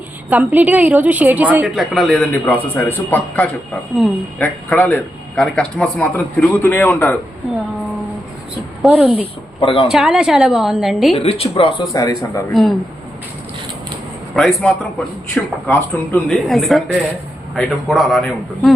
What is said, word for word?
Complete గా ఈ రోజు షేర్ చేసే మార్కెట్లో ఎక్కడా లేదండి బ్రాసో సారీస్, పక్కా చెప్తారు, ఎక్కడా లేదు. కానీ కస్టమర్స్ మాత్రం తిరుగుతూనే ఉంటారు. సూపర్ ఉంది, సూపర్ గా చాలా చాలా బాగుందండి. రిచ్ బ్రాసో సారీస్ అంటారు. ప్రైస్ మాత్రం కొంచెం కాస్ట్ ఉంటుంది, ఎందుకంటే ఐటమ్ కూడా అలానే ఉంటుంది.